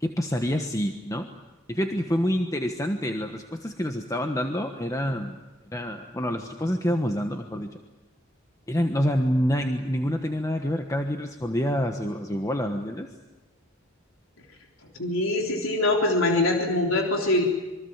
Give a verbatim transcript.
¿qué pasaría si, no? Y fíjate que fue muy interesante. Las respuestas que nos estaban dando eran, era, bueno, las respuestas que íbamos dando, mejor dicho, eran, o sea, na- ninguna tenía nada que ver. Cada quien respondía a su, a su bola, ¿me entiendes? Sí, sí, sí, no, pues imagínate el mundo de posibilidades